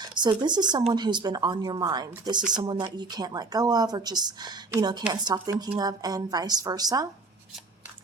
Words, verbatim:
So this is someone who's been on your mind. This is someone that you can't let go of or just, you know, can't stop thinking of, and vice versa.